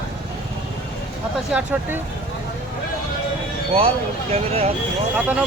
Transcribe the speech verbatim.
সাতাশি আটষট্টি সাতানব্বই